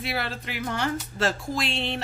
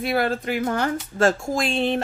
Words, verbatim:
Zero to three months, the queen